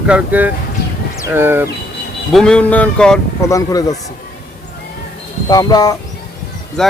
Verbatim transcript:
সরকারকে ভূমি উন্নয়ন কর প্রদান করে যাচ্ছে। তা আমরা যা